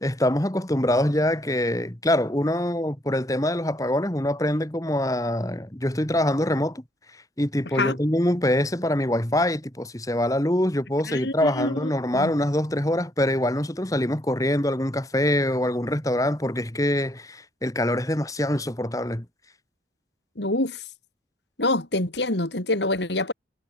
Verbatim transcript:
estamos acostumbrados ya a que, claro, uno por el tema de los apagones, uno aprende como a, yo estoy trabajando remoto y tipo, yo Ajá. tengo un U P S para mi Wi-Fi, y tipo, si se va la luz, yo puedo seguir trabajando normal unas dos, tres horas, pero igual nosotros salimos corriendo a algún café o algún restaurante porque es que el calor es demasiado insoportable. Uf, no, te entiendo, te entiendo. Bueno, ya